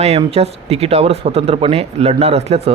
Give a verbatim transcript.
एमच्या तिकिटावर स्वतंत्रपणे लढणार असल्याचं